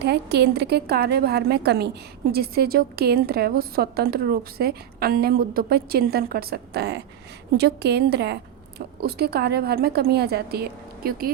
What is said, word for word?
है केंद्र के कार्यभार में कमी, जिससे जो केंद्र है वो स्वतंत्र रूप से अन्य मुद्दों पर चिंतन कर सकता है। जो केंद्र है उसके कार्यभार में कमी आ जाती है, क्योंकि